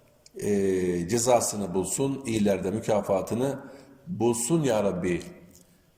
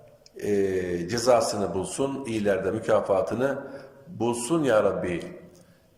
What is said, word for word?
e, cezasını bulsun, iyilerde mükafatını bulsun ya Rabbi.